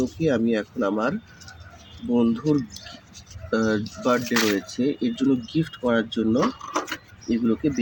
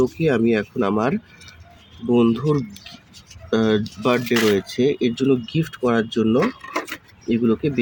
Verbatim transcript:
কি আমি এখন আমার বন্ধুর বার্থডে রয়েছে, এর জন্য গিফট করার জন্য এগুলোকে